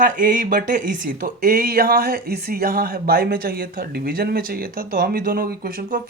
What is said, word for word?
ए बटे ई सी, तो ए यहाँ है, ई सी यहाँ है, बाई में चाहिए था, डिवीजन में चाहिए था, तो हम इन दोनों के इक्वेशन को